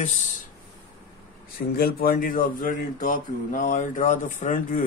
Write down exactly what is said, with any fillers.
This single point is observed in top view. Now I will draw the front view.